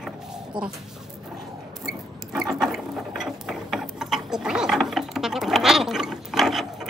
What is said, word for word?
Gì đây? Ít quá rồi. Làm theo của chúng ta là được.